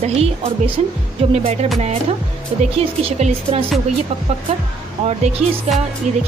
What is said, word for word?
दही और बेसन जो हमने बैटर बनाया था। तो देखिए इसकी शक्ल इस तरह से हो गई है पक पक कर। और देखिए इसका ये देखिए